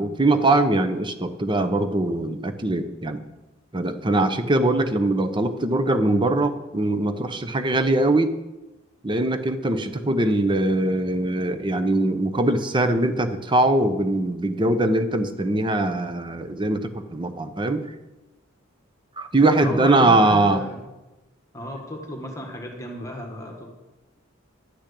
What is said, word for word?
وفي مطاعم يعني قشطه بتبقى برضو الاكل يعني. فأنا فأنا عشان كده بقول لك لما لو طلبت برجر من بره م- ما تروحش لحاجه غاليه قوي، لانك انت مش هتاخد ال يعني مقابل السعر اللي انت هتدفعه بال- بالجوده اللي انت مستنيها زي ما تاكل في المطعم، فاهم؟ في اه، واحد وغير كده انت انا اه بتطلب مثلا حاجات جنبها بقى.